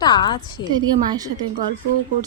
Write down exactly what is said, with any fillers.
একটা আছে। এদিকে মায়ের সাথে গল্পও করছি।